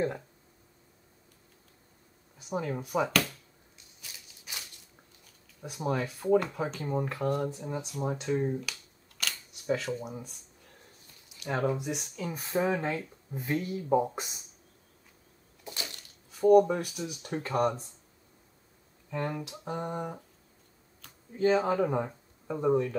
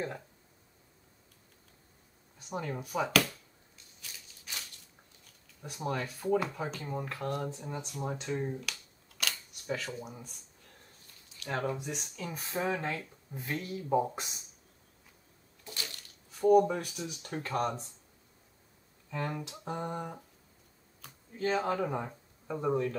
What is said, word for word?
Look at that. It's not even flat. That's my forty Pokemon cards, and that's my two special ones out of this Infernape V box. Four boosters, two cards. And, uh, yeah, I don't know. I literally don't.